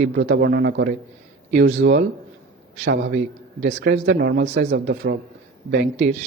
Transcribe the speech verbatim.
তীব্রতা বর্ণনা করে। ইউজুয়াল স্বাভাবিক, describes the normal size of the frog ব্যাঙটির